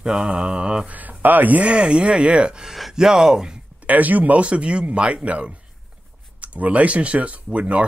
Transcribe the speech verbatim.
Uh, uh, yeah, yeah, yeah. Yo, as you, most of you might know, relationships with narcissists